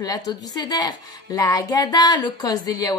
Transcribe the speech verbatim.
plateau du Seder, la Haggadah, le Kos d'Eliyahu